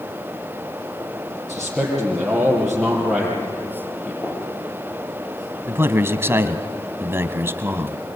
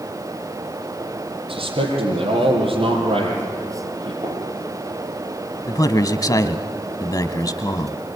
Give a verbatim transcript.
suspecting that all was not right. The punter is excited. The banker is calm.